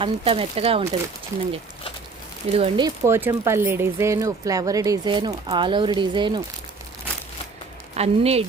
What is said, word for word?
అంత మెత్తగా ఉంటుంది చిన్నగా. ఇదిగోండి Pochampally design, flower design, all over design అన్నీ